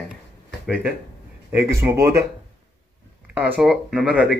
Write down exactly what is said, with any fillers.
بيته هيك اسمه بودة أسوأ نمر هذا